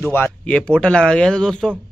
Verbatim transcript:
दोबारा ये पोर्टल आ गया था दोस्तों।